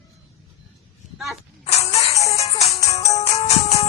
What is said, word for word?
Pas.